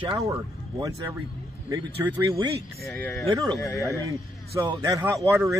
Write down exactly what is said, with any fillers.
shower once every maybe two or three weeks. Yeah, yeah, yeah. Literally. Yeah, yeah, yeah. I mean, so that hot water